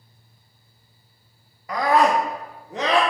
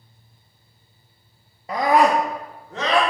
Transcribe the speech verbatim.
Ah! Ah!